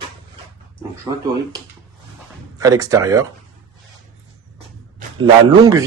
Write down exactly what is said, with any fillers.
Donc chouette, oui. À l'extérieur. La longue vie.